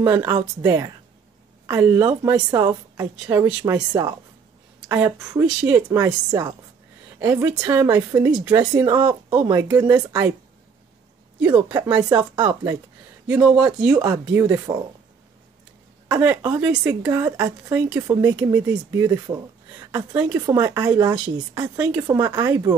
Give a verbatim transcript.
woman out there. I love myself. I cherish myself. I appreciate myself. Every time I finish dressing up, oh my goodness, I, you know, pep myself up like, you know what, you are beautiful. And I always say, God, I thank you for making me this beautiful. I thank you for my eyelashes. I thank you for my eyebrows.